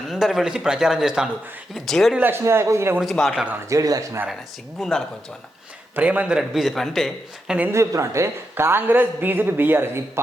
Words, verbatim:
అందరు వెళ్ళి ప్రచారం చేస్తాడు. ఇక జేడి లక్ష్మీనారాయణ ఈయన గురించి మాట్లాడుతున్నాను. జేడి లక్ష్మీనారాయణ సిగ్గు ఉండాలి కొంచెం అన్న. ప్రేమేందర్ రెడ్డి బీజేపీ అంటే నేను ఎందుకు చెప్తున్నా అంటే కాంగ్రెస్ బీజేపీ బీఆర్ఎస్